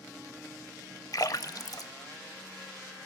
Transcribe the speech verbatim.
(no speech)